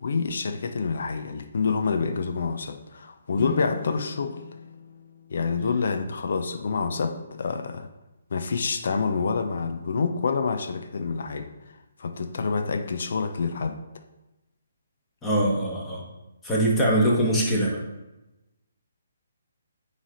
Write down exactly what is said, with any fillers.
والشركات الملاحية، الاتنين دول هما اللي بيأجزوا جمعة وسبت، ودول بيعطلوا الشغل. يعني دول انت خلاص جمعة وسبت آه مفيش تعامل ولا مع البنوك ولا مع الشركات الملاحية، فبتضطر بقى تأجل شغلك للحد. اه اه اه، فدي بتعمل لكم مشكلة بقى.